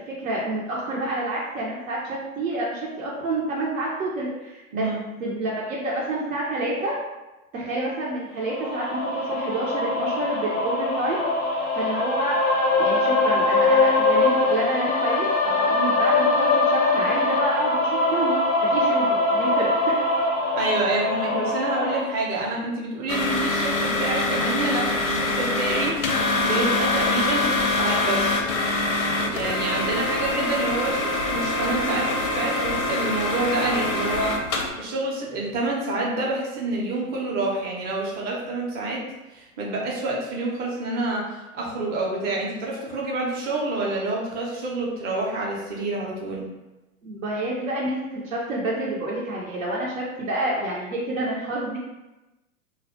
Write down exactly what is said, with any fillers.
فكرة متأخّر بقى على العكس يعني أنا ساعات شافتي أنا شيفتي أصلًا تَمَن ساعات total بس إمم. لمّا بيبدأ مثلًا الساعة تلاتة تخيّلي مثلًا من تلاتة ساعات ممكن توصل حداشر، اتناشر بالovertime فاللي هو يعني شكرًا أنا أنا لا نمت لا بانام كويس، باقوم بعد ما أخلّص الشفت عايزة بقى أقعد أشوف يومي، ما فيش يوم، اليوم خلص. أيوه، أيوه فاهماكِ، بس أنا هاقول لِك حاجة، أنا كنتِ بتقولي إن أنتِ الشيفت بتاعِك تمانية لأ أنا الشيفت بتاعي بيبقى تقريبًا ست ساعات بس. يعني عندنا حاجة كده اللي هو الشيفت مش تَمَن ساعات، ست ساعات باحس إن الموضوع ده أناني، اللي هو الشغل ست التَمَن ساعات ده باحس إن اليوم كلّه راح، يعني لو اشتغلت تَمَن ساعات ما اتبقاش وقت في اليوم خالص إن أنا أخرج أو بتاع، أنتِ بتعرفي تخرجي بعد الشغل والّا اللي هو بتخلّصي الشغل وبتروّحي على السرير على طول؟ ما هي دي بقى ميزة الشفت البدري اللي باقول لِك عليها، لو أنا شفتي بقى يعني جِه كده من حظي